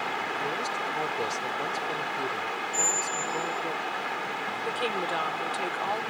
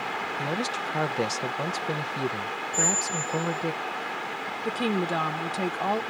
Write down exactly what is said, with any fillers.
I noticed your card disc had once been a heathen, perhaps my former dick. The king, madame, will take all